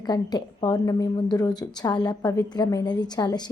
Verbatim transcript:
కంటే పౌర్ణమి ముందు రోజు చాలా పవిత్రమైనది, చాలా